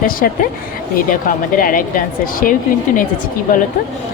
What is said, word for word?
তার সাথে। এই দেখো আমাদের আর এক ডান্সার, সেও কিন্তু নেচেছে, কি বলো তো,